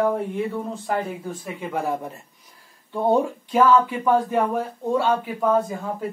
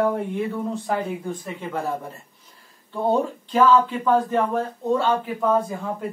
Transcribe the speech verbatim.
ये दोनों साइड एक दूसरे के बराबर है। तो और क्या आपके पास दिया हुआ है, और आपके पास यहाँ पे